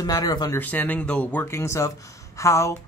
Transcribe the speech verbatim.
a matter of understanding the workings of how